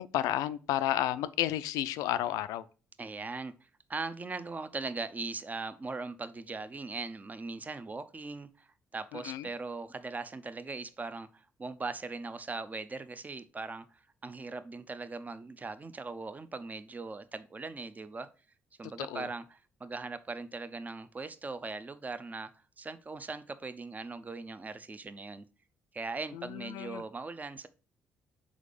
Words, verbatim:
paraan para, ah, mag-ehersisyo araw-araw? Ayan. Ang ginagawa ko talaga is, ah, more on pagjo-jogging and ma minsan walking. Tapos Mm. pero kadalasan talaga is parang bumabase rin ako sa weather kasi parang ang hirap din talaga mag-jogging tsaka walking 'pag medyo tag-ulan, eh, 'di ba? Kumbaga Totoo. parang maghahanap ka rin talaga ng puwesto o kaya lugar na saan ka kung saan ka puwedeng ano, gawin yung ehersisyo na yun. Kaya ayun 'pag Hmm. medyo maulan sa